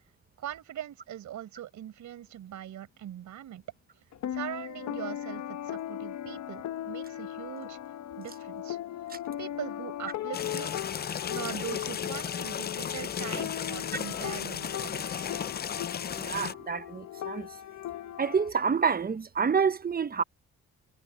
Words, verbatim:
Confidence is also influenced by your environment. Surrounding yourself with supportive people makes a huge difference. People who uplift you, not those who constantly criticize or compare you. Yeah, that makes sense. I think sometimes underestimate